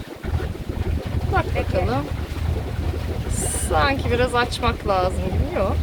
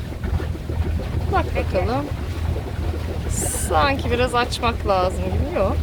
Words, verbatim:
Bak bakalım. Sanki biraz açmak lazım. Yok.